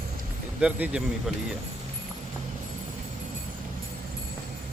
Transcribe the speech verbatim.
ਇੱਧਰ ਦੀ ਜੰਮੀ ਪਲੀ ਆ।